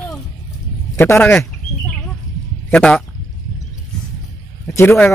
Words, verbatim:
Ketok ora ke? Ketok. Ciruk